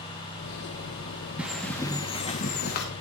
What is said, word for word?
(no speech)